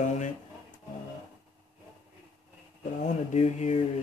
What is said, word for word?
on it. Uh, what I want to do here